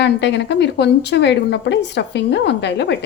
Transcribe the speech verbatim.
అంటే కనుక మీరు కొంచెం వేడి ఉన్నప్పుడే ఈ స్టఫింగ్ వంకాయలో పెట్టేసుకోండి.